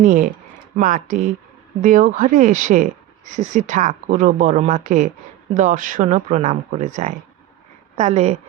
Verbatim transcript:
নিয়ে মাটি দেওঘরে এসে শ্রী শ্রী ঠাকুর ও বড়মাকে দর্শন ও প্রণাম করে যায়। তাহলে